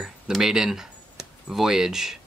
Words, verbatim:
The maiden voyage